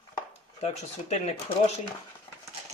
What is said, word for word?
Так що світильник хороший,